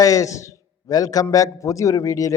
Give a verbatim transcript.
Welcome back. പുതിയൊരു വീഡിയോയിലേക്ക്